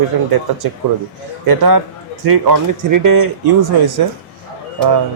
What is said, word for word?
Return ডেটটা check করে দিই। এটা three only three day use হয়েছে।